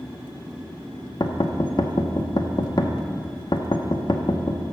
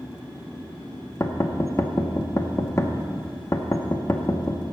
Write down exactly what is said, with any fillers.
(no speech)